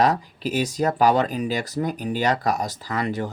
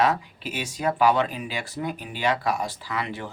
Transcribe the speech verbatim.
कि Asia power index में India का स्थान जो